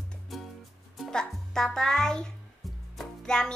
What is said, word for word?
Tatay, dami